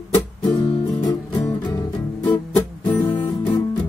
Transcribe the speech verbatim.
(no speech)